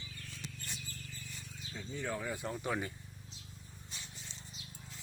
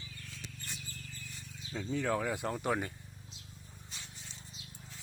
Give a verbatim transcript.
มีดอกแล้วสองต้นนี่